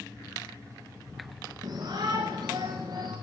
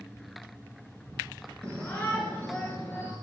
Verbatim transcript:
(no speech)